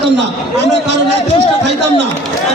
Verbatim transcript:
আমরা কারো নেতৃত্ব খাইতাম না।